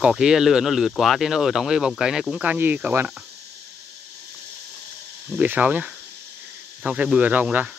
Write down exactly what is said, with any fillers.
Có khi lửa nó lướt quá thì nó ở trong cái bóng cây này cũng canxi các bạn ạ. Không biết sao nhá. Xong sẽ bừa rồng ra.